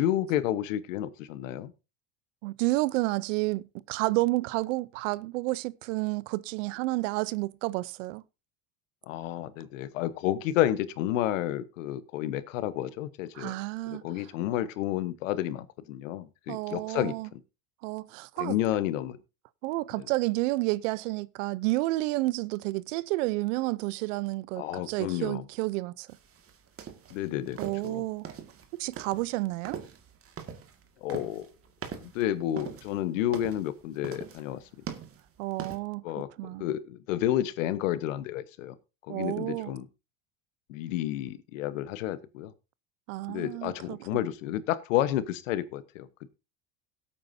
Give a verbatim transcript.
뉴욕에 가 보실 기회는 없으셨나요? 어 뉴욕은 아직 가 너무 가고 가 보고 싶은 곳 중에 하나인데 아직 못 가 봤어요. 아 네네. 아 거기가 인제 정말 그 거의 메카라고 하죠, 재즈의. 그래서 아. 거기 정말 좋은 바들이 많거든요. 그 역사 어. 깊은. 어. 백 아 년이 넘은. 어 네네. 갑자기 뉴욕 얘기하시니까 뉴올리언즈도 되게 재즈로 유명한 도시라는 걸 아 갑자기 기억 그럼요. 기억이 났어요. 네네네. 그쵸. 어. 혹시 가 보셨나요? 어 네 뭐 저는 뉴욕에는 몇 군데 다녀왔습니다. 어 어 그렇구나. 그 The Village Vanguard라는 데가 있어요. 거기는 근데 어. 좀 미리 예약을 하셔야 되고요. 근데 아 아 정 정말 그렇구나. 좋습니다. 그 딱 좋아하시는 그 스타일일 것 같아요. 그